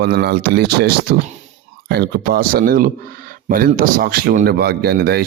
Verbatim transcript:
వందనాలు తెలియచేస్తూ ఆయన కృపా సన్నిధిలో మరింత సాక్షులు ఉండే భాగ్యాన్ని దయ